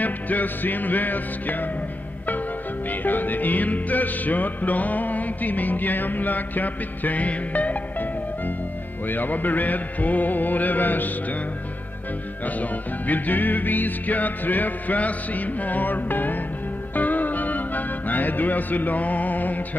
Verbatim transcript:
Efter sin väska. Vi hade inte kört långt i min gamla kapten. Och jag var beredd på det värsta. Jag sa, vill du vi ska träffas imorgon? Nej, då är jag så långt